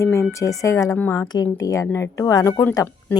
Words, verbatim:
మేము చేసేయగలం మాకేంటి అన్నట్టు అనుకుంటాం.